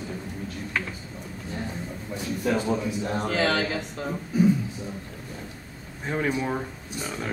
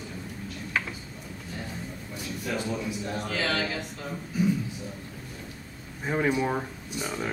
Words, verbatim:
Instead of looking down. Yeah, I guess so. So. How many more? No, there.